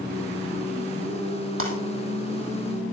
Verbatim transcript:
(no speech)